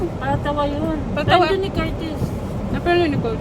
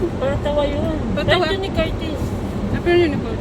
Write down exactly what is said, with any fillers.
Patawa yun. Patawa? Friend ni Curtis. Ah, friend ni Curtis.